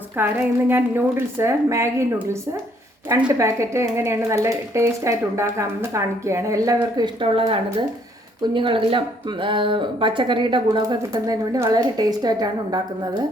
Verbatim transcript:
നമസ്കാരം. ഇന്ന് ഞാൻ നൂഡിൽസ് മാഗി നൂഡിൽസ് രണ്ട് പാക്കറ്റ് എങ്ങനെയാണ് നല്ല ടേസ്റ്റായിട്ട് ഉണ്ടാക്കാമെന്ന് കാണിക്കുകയാണ്. എല്ലാവർക്കും ഇഷ്ടമുള്ളതാണിത്. കുഞ്ഞുങ്ങളെല്ലാം പച്ചക്കറിയുടെ ഗുണമൊക്കെ കിട്ടുന്നതിന് വേണ്ടി വളരെ ടേസ്റ്റായിട്ടാണ് ഉണ്ടാക്കുന്നത്.